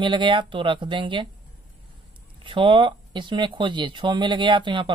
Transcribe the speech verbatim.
मिल गया तो रख देंगे। छ इसमें खोजिए, छ मिल गया तो यहाँ पर